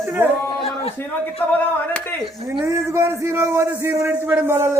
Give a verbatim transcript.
Cinema కిట్ల పోదాం అనండి. నిన్ను తీసుకొని సినిమా పోతే సినిమా నడిచిపెట్టి మళ్ళీ